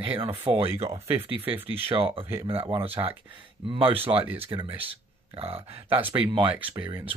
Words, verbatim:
hitting on a four, you've got a fifty fifty shot of hitting with that one attack. Most likely it's going to miss. Uh, that's been my experience